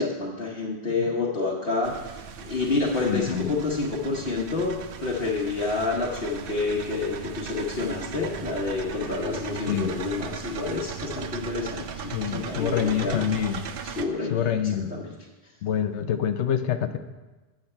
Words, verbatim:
¿Cuánta gente votó acá? Y mira, cuarenta y cinco punto cinco por ciento preferiría la opción que, que, que tú seleccionaste, la de controlar las emociones de los demás. Igual es bastante interesante. Estuvo reñido también. Estuvo reñido. Bueno, te cuento pues que acá